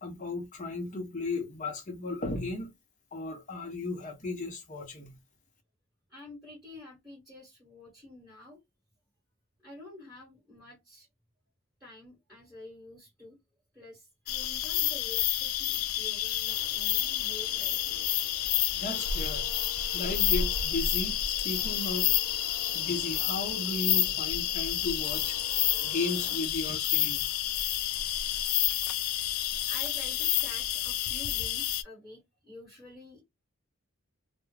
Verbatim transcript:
about trying to play basketball again, or are you happy just watching? I'm pretty happy just watching now. I don't have much time as I used to. Plus, I enjoy the relaxation of yoga and swimming more right That's fair. Life gets busy. Speaking of busy, how do you find time to watch games with your siblings? now. I try to catch a few games a week, usually